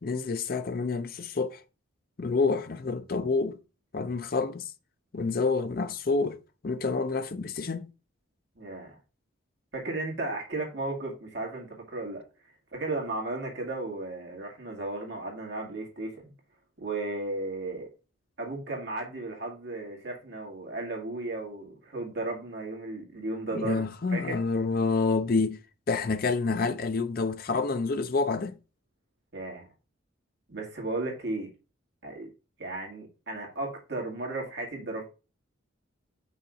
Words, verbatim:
ننزل الساعة تمانية ونص الصبح، نروح نحضر الطابور، وبعدين نخلص ونزوغ من على السور ونطلع نقعد نلعب في البلاي ستيشن. ياه. فاكر انت احكي لك موقف مش عارف انت فاكره ولا لا؟ فاكر لما عملنا كده ورحنا زورنا وقعدنا نلعب بلاي ستيشن، وابوك كان معدي بالحظ شافنا وقال لابويا وضربنا يوم ال- اليوم ده يا ضرب، فاكر؟ خرابي، ده احنا كلنا علقة اليوم ده واتحرمنا ننزل أسبوع بعدها. ياه. بس بقولك ايه، يعني انا اكتر مرة في حياتي اتضربت